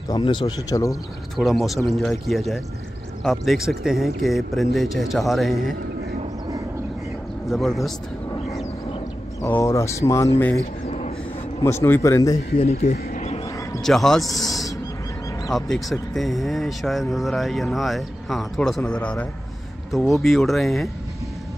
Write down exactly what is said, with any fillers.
तो हमने सोचा चलो थोड़ा मौसम एंजॉय किया जाए। आप देख सकते हैं कि परिंदे चहचहा रहे हैं ज़बरदस्त, और आसमान में मसनूई परिंदे यानी कि जहाज़ आप देख सकते हैं, शायद नज़र आए या ना आए, हाँ थोड़ा सा नज़र आ रहा है, तो वो भी उड़ रहे हैं।